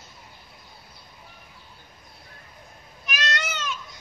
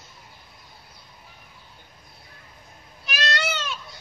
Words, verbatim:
(no speech)